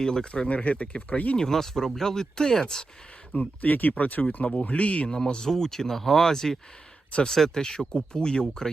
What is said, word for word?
електроенергетики в країні в нас виробляли ТЕЦ, які працюють на вуглі, на мазуті, на газі. Це все те, що купує Україна.